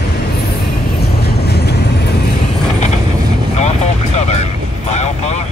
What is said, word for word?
Norfolk Southern, milepost